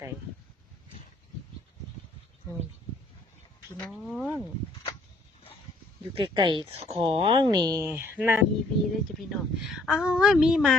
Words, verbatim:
ใจพี่น้องอยู่ไกลๆของนี่นาทีวีได้จ้ะพี่น้องอ้าวมีมา